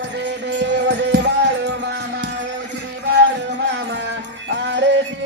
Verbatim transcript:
देव देवाळू मामा ओ श्री बाळू मामा आरती